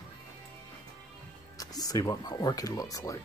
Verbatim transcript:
Let's see what my orchid looks like.